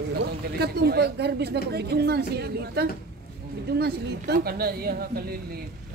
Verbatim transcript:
Katong pag-harvest na ko, bidungan si Lita. Bidungan si Lita. Kana iya ha kalili.